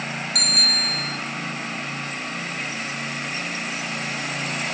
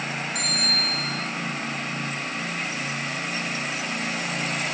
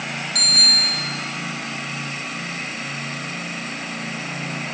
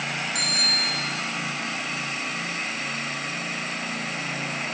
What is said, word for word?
(no speech)